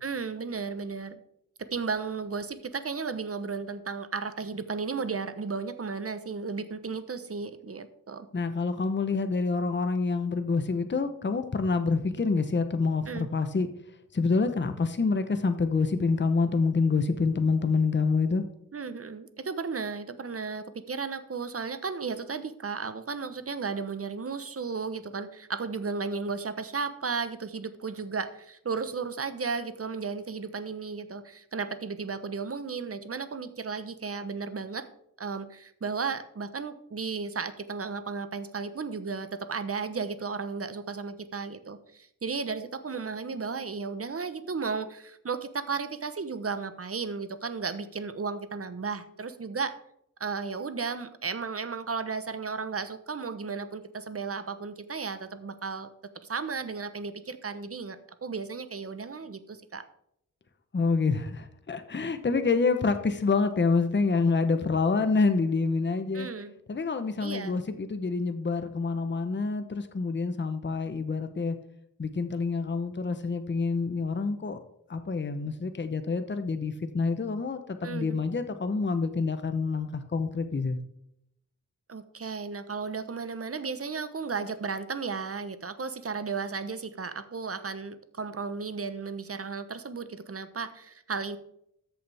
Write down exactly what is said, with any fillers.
Mmm, bener bener. Ketimbang gosip kita kayaknya lebih ngobrolin tentang arah kehidupan ini mau diara dibawanya ke mana sih, lebih penting itu sih, gitu. Nah, kalau kamu lihat dari orang-orang yang bergosip itu, kamu pernah berpikir nggak sih atau Mmm. mengobservasi, sebetulnya kenapa sih mereka sampai gosipin kamu atau mungkin gosipin teman-teman kamu itu? Mhm mhm. Itu pernah itu pernah kepikiran aku, soalnya kan ya itu tadi Kak, aku kan maksudnya nggak ada mau nyari musuh gitu kan, aku juga nggak nyenggol siapa-siapa gitu, hidupku juga lurus-lurus aja gitu menjalani kehidupan ini gitu. Kenapa tiba-tiba aku diomongin? Nah cuman aku mikir lagi kayak bener banget, mmm, bahwa bahkan di saat kita nggak ngapa-ngapain sekalipun juga tetep ada aja gitu orang yang nggak suka sama kita gitu. Jadi dari situ aku memahami bahwa ya udahlah gitu mau mau kita klarifikasi juga ngapain gitu kan, nggak bikin uang kita nambah. Terus juga, eee, ya udah emang emang kalau dasarnya orang nggak suka mau gimana pun kita sebela apa pun kita ya tetep bakal tetep sama dengan apa yang dia pikirkan. Jadi nggak aku biasanya kayak ya udahlah gitu sih, Kak. Oh gitu. Tapi kayaknya praktis banget ya, maksudnya nggak nggak ada perlawanan, didiemin aja. Mmm, Tapi kalau misalnya iya. gosip itu jadi nyebar ke mana-mana, terus kemudian sampai ibaratnya bikin telinga kamu tuh rasanya pengen, "Ini orang kok," apa ya, maksudnya kayak jatuhnya entar jadi fitnah itu kamu tetap diem Mmm. aja atau kamu mengambil tindakan langkah konkret gitu? Oke, nah kalau udah ke mana-mana biasanya aku nggak ajak berantem ya gitu, aku secara dewasa aja sih Kak, aku akan kompromi dan membicarakan hal tersebut gitu, kenapa hal it